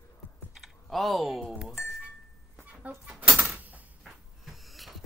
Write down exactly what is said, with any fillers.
Oh. Oh.